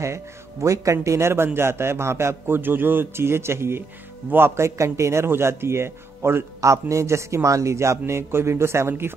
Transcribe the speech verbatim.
है वो एक कंटेनर बन जाता है। वहाँ पे आपको जो जो चीज़ें चाहिए वो आपका एक कंटेनर हो जाती है। और आपने जैसे कि मान लीजिए आपने कोई विंडोज सेवन की